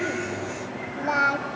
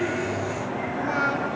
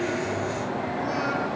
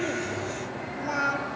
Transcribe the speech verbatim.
(no speech)